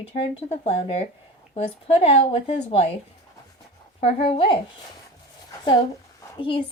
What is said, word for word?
returned to the Flounder, was put out with his wife for her wish. So he